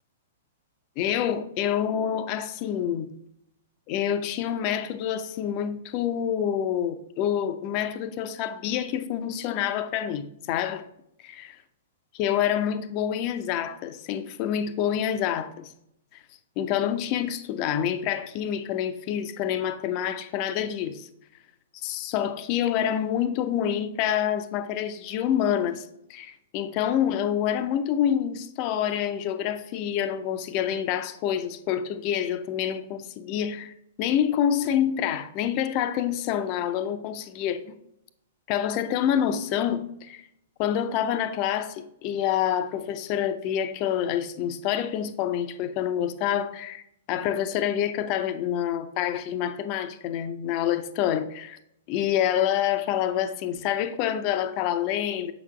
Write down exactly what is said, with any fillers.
Eu, eu, assim, eu tinha um método, assim, muito, o, um método que eu sabia que funcionava para mim, sabe? Que eu era muito boa em exatas, sempre fui muito boa em exatas. Então não tinha que estudar nem para química, nem física, nem matemática, nada disso. Só que eu era muito ruim para as matérias de humanas. Então eu era muito ruim em história, em geografia, eu não conseguia lembrar as coisas, português eu também não conseguia nem me concentrar, nem prestar atenção na aula, eu não conseguia. Para você ter uma noção, quando eu estava na classe e a professora via que eu, em história principalmente, porque eu não gostava, a professora via que eu estava na parte de matemática, né, na aula de história. E ela falava assim, sabe quando ela tá lá lendo?